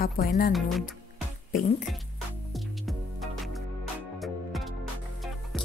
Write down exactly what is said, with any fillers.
από ένα nude pink